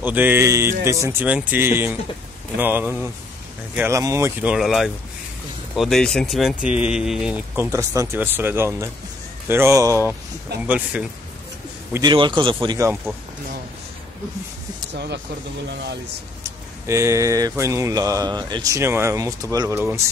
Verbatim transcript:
Ho dei, dei sentimenti, no, non, che alla mamma chiudono la live. Ho dei sentimenti contrastanti verso le donne, però è un bel film. Vuoi dire qualcosa fuori campo? No, sono d'accordo con l'analisi. E poi nulla, il cinema è molto bello, ve lo consiglio.